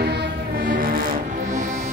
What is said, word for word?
(no speech)